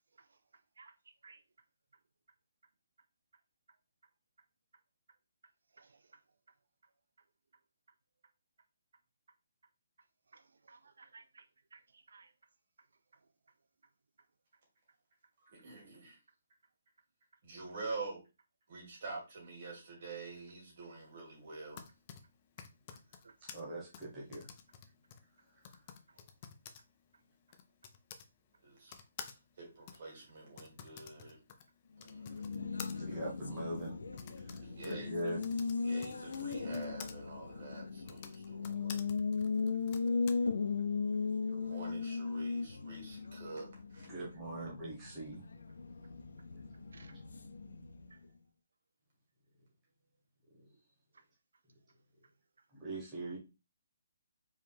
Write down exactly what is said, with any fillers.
Jarrell reached out to me yesterday. He's doing really well. Oh, that's good to hear. His hip replacement went good. Mm. He have been moving. Yeah, he's yeah. In, yeah, he's in rehab and all of that, so he's doing well. Good morning, Sharice, Reese Cook. Good morning, Reese. Reese,